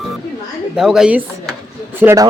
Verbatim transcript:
দাও গাইস ছেলেটা